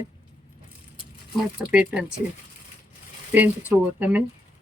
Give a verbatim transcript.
મસ્ત પેટર્ન છે. પેન્ટ જુઓ તમે,